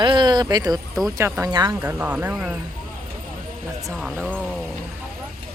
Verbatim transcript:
ơ bây giờ tú cho tao nhang cái lò nữa là giỏ đâu